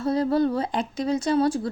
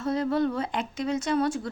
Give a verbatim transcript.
তাহলে বলবো এক টেবিল চামচ